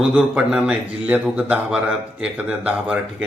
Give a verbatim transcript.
दूर पडणार नाही. जिल्ह्यात उगाच दहा बारा एखाद्या दहा बारा ठिकाणी